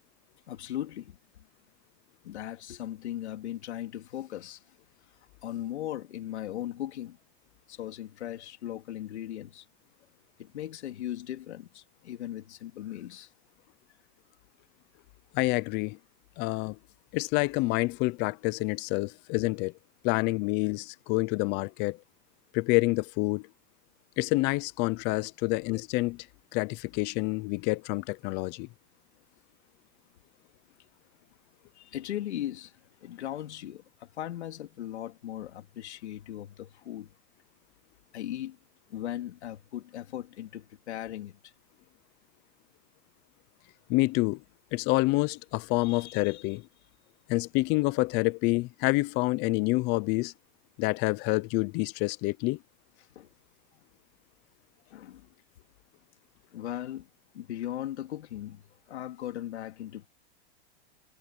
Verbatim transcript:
Absolutely. That's something I've been trying to focus on more in my own cooking, sourcing fresh local ingredients. It makes a huge difference, even with simple meals. I agree. Uh, it's like a mindful practice in itself, isn't it? Planning meals, going to the market, preparing the food. It's a nice contrast to the instant gratification we get from technology. It really is. It grounds you. I find myself a lot more appreciative of the food I eat when I put effort into preparing it. Me too. It's almost a form of therapy. And speaking of a therapy, have you found any new hobbies that have helped you de stress lately? Well, beyond the cooking, I've gotten back into